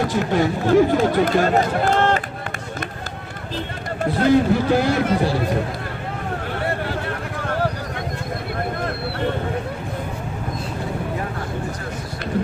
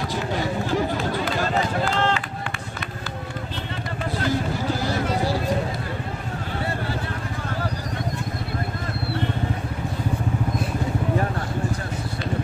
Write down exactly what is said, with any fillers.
Chicken, beautiful chicken. Zee Vitor Guzarif.